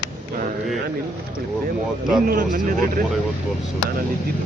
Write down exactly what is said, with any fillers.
ಮೂವತ್ತೈವತ್ತು ವರ್ಷ